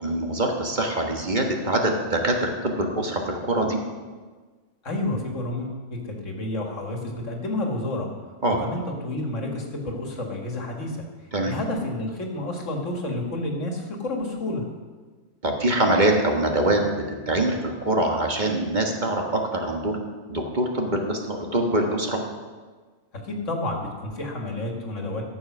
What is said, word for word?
من وزارة الصحة لزيادة عدد دكاترة طب الأسرة في القرى دي؟ أيوه، في برامج تدريبية وحوافز بتقدمها الوزارة، آه. وكمان تطوير مراكز طب الأسرة بأجهزة حديثة. تمام. الهدف إن الخدمة أصلًا توصل لكل الناس في القرى بسهولة. طب في حملات أو ندوات بتتعمل في القرى عشان الناس تعرف أكتر عن دور دكتور طب الأسرة طب الأسرة؟ أكيد طبعًا بتكون في حملات وندوات